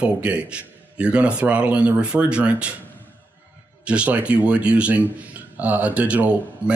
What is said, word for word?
full gauge. You're going to throttle in the refrigerant just like you would using uh, a digital